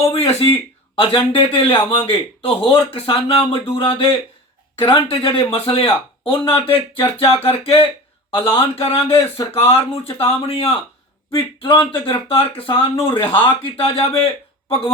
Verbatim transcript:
ਉਹ ਵੀ ਅਸੀਂ ਏਜੰਡੇ ਤੇ ਲਿਆਵਾਂਗੇ। ਤਾਂ ਹੋਰ ਕਿਸਾਨਾਂ ਮਜ਼ਦੂਰਾਂ ਦੇ ਕਰੰਟ ਜਿਹੜੇ ਮਸਲੇ ਆ ਉਹਨਾਂ ਤੇ ਚਰਚਾ ਕਰਕੇ ਐਲਾਨ ਕਰਾਂਗੇ। ਸਰਕਾਰ ਨੂੰ ਚੇਤਾਵਨੀ ਆ ਵੀ ਤੁਰੰਤ ਗ੍ਰਿਫਤਾਰ ਕਿਸਾਨ ਨੂੰ ਰਿਹਾ ਕੀਤਾ ਜਾਵੇ। ਭਗਵੰਤ